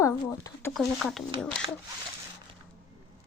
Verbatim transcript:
Вот, вот только закатом не ушел.